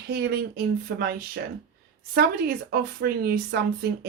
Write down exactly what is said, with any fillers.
healing information. Somebody is offering you something